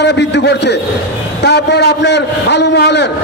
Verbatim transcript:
বৃদ্ধি করছে। তারপর আপনার আলু মহলের